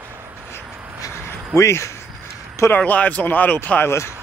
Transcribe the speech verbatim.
We put our lives on autopilot